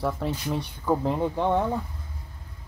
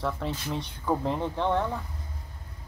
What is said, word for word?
Aparentemente ficou bem legal ela.